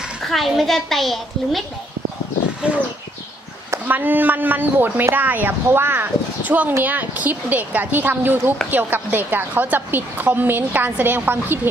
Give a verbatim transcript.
ไข่มันจะแตกหรือไม่แตกมันมันมันโหวตไม่ได้อะเพราะว่าช่วงนี้คลิปเด็กอะที่ทำ ยูทูบ เกี่ยวกับเด็กอะเขาจะปิดคอมเมนต์การแสดงความคิดเห็น